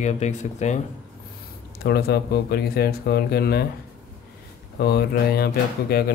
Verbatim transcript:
आप देख सकते हैं, थोड़ा सा आपको ऊपर की साइड स्क्रॉल करना है और यहाँ पे आपको क्या करना